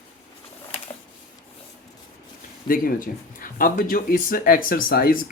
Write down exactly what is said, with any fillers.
देखिए बच्चे, अब जो इस एक्सरसाइज